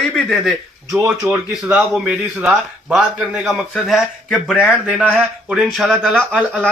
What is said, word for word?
भी दे दे, जो चोर की सजा वो मेरी सजा। बात करने का मकसद है कि ब्रांड देना है और इंशाल्लाह ताला अल